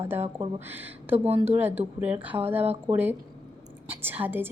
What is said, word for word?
খাওয়া দাওয়া করব। তো বন্ধুরা দুপুরের খাওয়া দাওয়া করে ছাদে